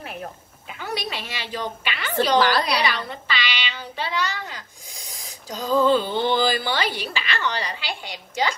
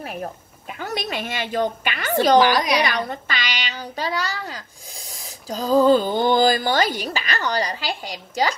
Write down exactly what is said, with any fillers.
này vô, cắn miếng này ha, vô cắn Xịt vô cái đầu nó tan tới đó ha. Trời ơi, mới diễn tả thôi là thấy thèm chết